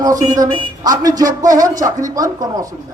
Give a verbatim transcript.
অসুবিধা নেই, আপনি যোগ্য হন চাকরি পান কোনো অসুবিধা